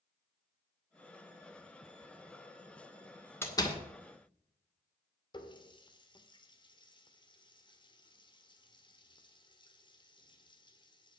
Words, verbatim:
(no speech)